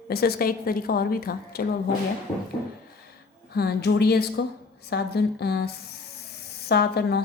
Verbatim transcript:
वैसे इसका एक तरीका और भी था, चलो अब हो गया। हाँ, जोड़िए इसको, सात दून सात और नौ